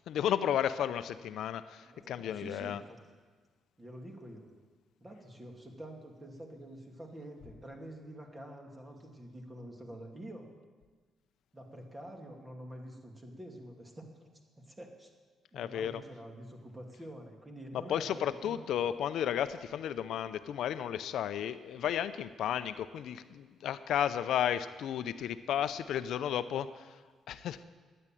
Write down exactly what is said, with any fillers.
Devono provare a fare una settimana e cambiano Sì, idea. sì, glielo dico io. Dateci, oh, se tanto pensate che non si fa niente, tre mesi di vacanza, no? Tutti dicono questa cosa. Io, da precario, non ho mai visto un centesimo d'estate. Cioè, È mia madre vero. c'era la disoccupazione, quindi Ma non poi è che... soprattutto quando i ragazzi ti fanno delle domande, tu magari non le sai, vai anche in panico, quindi a casa vai, studi, ti ripassi per il giorno dopo